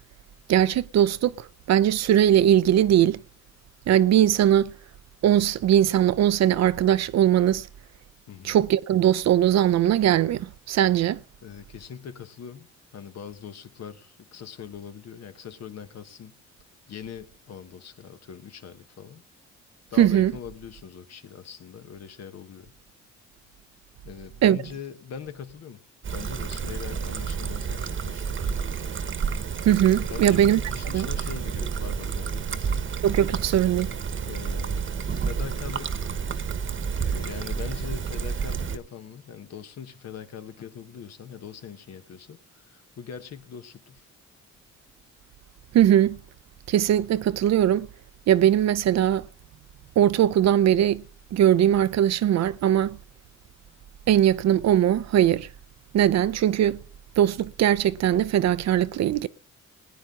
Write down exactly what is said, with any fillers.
Gerçek dostluk bence süreyle ilgili değil. Yani bir insana on, bir insanla on sene arkadaş olmanız Hı hı. çok yakın dost olduğunuz anlamına gelmiyor. Sence? Ee, kesinlikle katılıyorum. Hani bazı dostluklar kısa süreli olabiliyor. Yani kısa süreden kastım yeni olan dostluklar, atıyorum üç aylık falan. Hı Daha da hı. yakın olabiliyorsunuz o kişiyle aslında. Öyle şeyler oluyor. Ee, Evet. bence ben de katılıyorum. Bence de süreyle alakalı şeyler söylediğini düşünüyorum. Hı hı. Daha Ya çok benim işin de içine şey giriyor. Pardon, lafını kestim. yok yok hiç sorun değil. Ee, fedakarlık. Yani bence fedakarlık yapanlar, yani dostun için fedakarlık yapabiliyorsan ya da o senin için yapıyorsa, bu gerçek bir dostluktur. Hı hı. Kesinlikle katılıyorum. Ya benim mesela ortaokuldan beri gördüğüm arkadaşım var ama en yakınım o mu? Hayır. Neden? Çünkü dostluk gerçekten de fedakarlıkla ilgili.